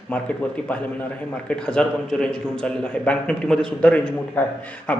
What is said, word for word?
मार्केटवरती पाहायला मिळणार आहे. मार्केट हजार पॉईंटची रेंज घेऊन चाललेलं आहे. बँक निफ्टीमध्ये सुद्धा रेंज मोठी आहे. हा